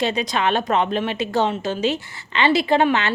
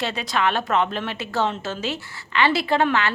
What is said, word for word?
అయితే చాలా ప్రాబ్లమేటిక్గా ఉంటుంది. అండ్ ఇక్కడ మ్యాన్